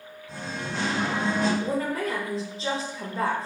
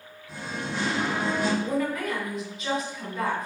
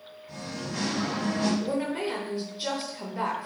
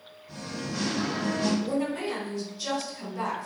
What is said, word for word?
When a man who's just come back